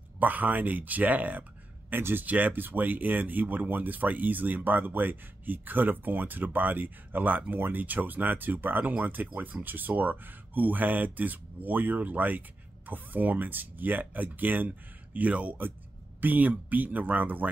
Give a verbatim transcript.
behind a jab and just jab his way in, he would have won this fight easily. And by the way, he could have gone to the body a lot more, and he chose not to. But I don't want to take away from Chisora, who had this warrior-like performance yet again, you know, uh, being beaten around the ring.